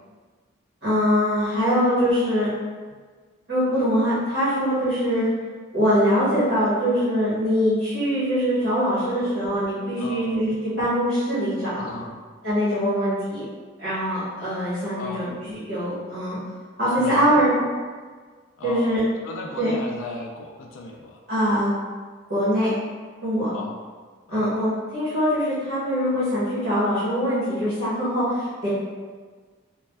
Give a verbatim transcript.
嗯，还有就是就是不同，他他说就是我了解到就是你去就是找老师的时候，你必须就是去办公室里找的那种问问题，然后，呃，像那种去有，嗯，office 面试。hour 就哦，是你说在国内对。还是在国在美国啊？啊，国内，中国。哦，嗯，哦。我听说就是他们如果想去找老师问问题，就下课后得